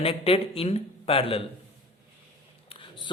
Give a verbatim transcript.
connected in parallel.